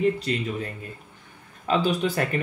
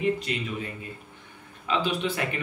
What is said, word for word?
ये चेंज हो जाएंगे। अब दोस्तों सेकंड